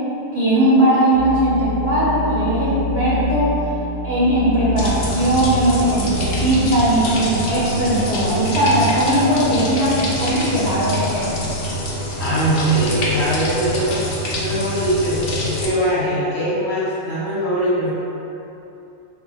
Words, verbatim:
tienen varias noches de spa que tú eres experto en, en preparación, en lo que necesitas, en, en expert en todo. Tú sabes, a todo el mundo le gusta que tú eres que hace eso. Ah, sí, claro, eso es bonito. Es que va, es más, más mejor.